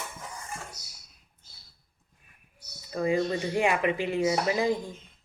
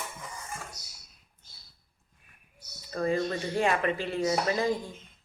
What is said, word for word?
તો એવું બધું છે આપણે પહેલી વાર બનાવીને